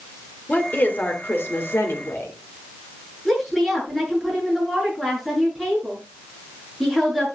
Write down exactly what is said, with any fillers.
What is our Christmas anyway? Lift me up and I can put him in the water glass on your table. He held up